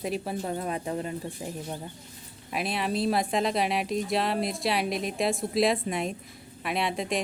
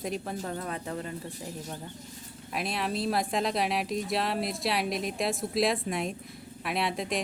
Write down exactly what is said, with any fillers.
तरी पण बघा वातावरण कसं आहे हे बघा. आणि आम्ही मसाला करण्यासाठी ज्या मिरच्या आणलेली त्या सुकल्याच नाहीत आणि आता त्या